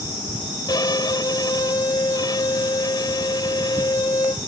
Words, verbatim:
(no speech)